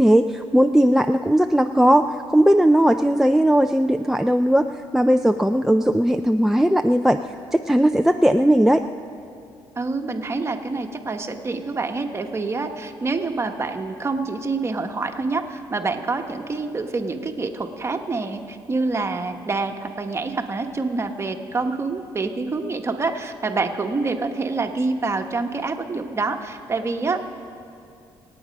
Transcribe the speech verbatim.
Thế muốn tìm lại nó cũng rất là khó, không biết là nó ở trên giấy hay nó ở trên điện thoại đâu nữa. Mà bây giờ có một ứng dụng hệ thống hóa hết lại như vậy, chắc chắn là sẽ rất tiện với mình đấy. Ừ, mình thấy là cái này chắc là sẽ tiện với bạn ấy, tại vì á, nếu như mà bạn không chỉ riêng về hội họa thôi nhá, mà bạn có những cái ý tưởng về những cái nghệ thuật khác nè, như là đàn hoặc là nhảy, hoặc là nói chung là về con hướng về cái hướng nghệ thuật á, là bạn cũng đều có thể là ghi vào trong cái app ứng dụng đó. Tại vì á,